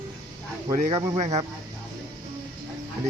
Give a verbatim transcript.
สวัสดีครับเพื่อนๆครับ